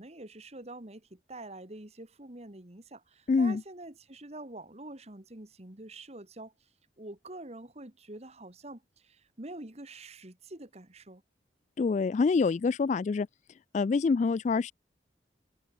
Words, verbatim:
可能也是社交媒体带来的一些负面的影响。大家嗯。现在其实在网络上进行的社交，我个人会觉得好像没有一个实际的感受。对，好像有一个说法就是，呃，微信朋友圈儿是